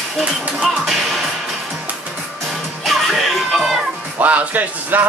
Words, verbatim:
Wow, this guy's just not